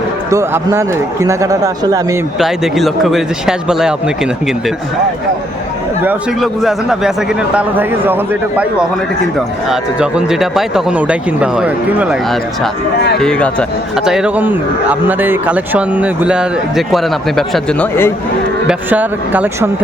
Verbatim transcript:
তো আপনার কেনাকাটাটা আসলে আমি প্রায় দেখি, লক্ষ্য করি যে শেষ বেলায় আপনি কিনা কিনতে ব্যবসায়িকগুলো বুঝে আছেন না, বেচা কিনের তালে থাকি, যখন যেটা পাই তখন এটা কিনতে হয়। আচ্ছা, যখন যেটা পাই তখন ওটাই কিনবা হয়, কিনবা লাগে। আচ্ছা ঠিক আছে। আচ্ছা, এরকম আপনার এই কালেকশনগুলার যে করেন আপনি ব্যবসার জন্য, এই ব্যবসার কালেকশন